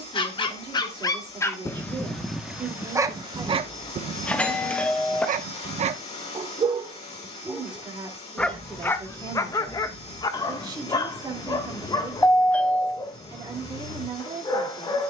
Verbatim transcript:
This year, he entered the service as a young boy. His name was Teddy. And perhaps he acted as her caremaker. But she drew something from the pages and unveiling a number of weapons,